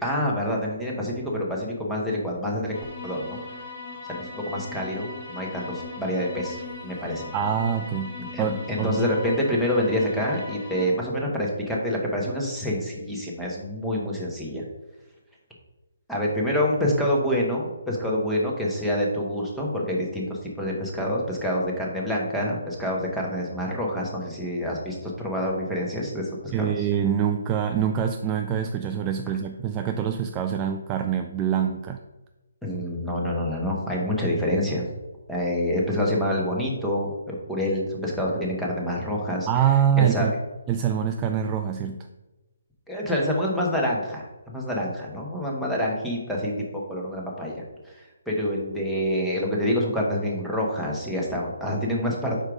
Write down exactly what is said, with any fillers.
Ah, verdad, también tiene Pacífico, pero Pacífico más del Ecuador, más del Ecuador, ¿no? O sea, es un poco más cálido, no hay tantos variedad de peces, me parece. Ah, ok. En- Por- por- Entonces, de repente, primero vendrías acá y te, más o menos para explicarte, la preparación es sencillísima, es muy, muy sencilla. A ver, primero un pescado bueno, un pescado bueno que sea de tu gusto, porque hay distintos tipos de pescados, pescados de carne blanca, pescados de carnes más rojas, no sé si has visto, has probado diferencias de estos pescados. eh, nunca, nunca, es- nunca había escuchado sobre eso. Pensaba, pensaba que todos los pescados eran carne blanca. Mm, No, no, no, no, no, hay mucha diferencia. Eh, el pescado se llama el bonito, el jurel, son pescados que tienen carne más rojas. Ah, El, el, sa- sal- el salmón es carne roja, ¿cierto? eh, claro, el salmón es más naranja, es más naranja, ¿no? Más, más naranjita, así tipo color de la papaya. Pero el de, lo que te digo son carnes bien rojas y hasta, hasta tienen unas partes